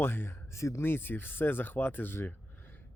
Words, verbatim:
Ноги, сідниці, все захвати жир.